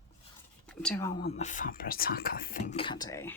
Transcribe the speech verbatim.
Do I want the Fabri-Tac? I think I do.